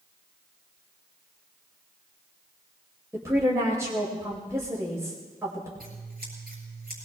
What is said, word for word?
The preternatural pomposity of the